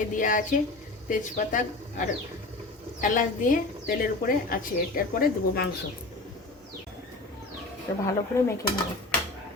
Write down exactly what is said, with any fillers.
দেওয়া আছে তেজপাতা আর এলাচ দিয়ে তেলের উপরে আছে। এটার পরে দেবো মাংস, ভালো করে মেখে নেব।